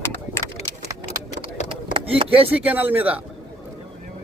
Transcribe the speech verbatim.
ఈ KC canal మీద